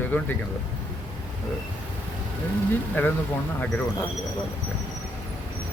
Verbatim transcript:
ചെയ്തുകൊണ്ടിരിക്കുന്നത്. അത് ഇനി നിലനിന്ന് പോകണമെന്ന് ആഗ്രഹമുണ്ട്.